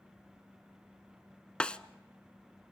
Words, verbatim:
(no speech)